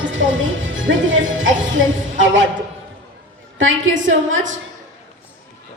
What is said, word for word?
Witness Excellence Award. Thank you so much.